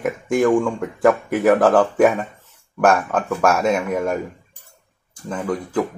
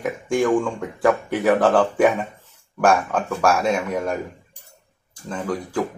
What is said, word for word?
cái tiêu nông bị chọc cái giờ đó đó tiền này bà ăn của bà đây là nghe lời là đôi chục